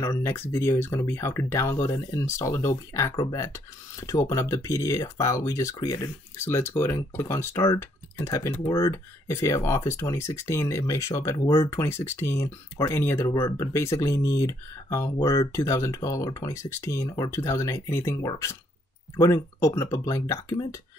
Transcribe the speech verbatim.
Our next video is going to be how to download and install Adobe Acrobat to open up the P D F file we just created. So let's go ahead and click on Start and type in Word. If you have Office twenty sixteen, it may show up at Word twenty sixteen or any other Word, but basically you need uh, Word two thousand twelve or twenty sixteen or two thousand eight, anything works. Go ahead and open up a blank document